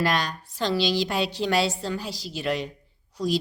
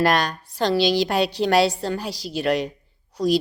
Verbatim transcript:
나 성령이 밝히 말씀하시기를